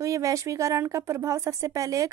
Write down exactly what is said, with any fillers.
तो ये वैश्वीकरण का प्रभाव सबसे पहले